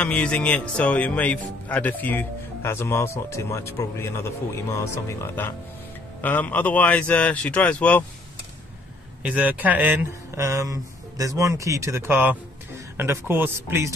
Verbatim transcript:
I'm using it, so it may add a few thousand miles, not too much, probably another forty miles, something like that. Um, otherwise, uh, she drives well. It's a Cat N. Um, there's one key to the car, and of course, please